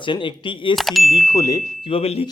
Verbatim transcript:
একটি AC leak হলে কিভাবে লিক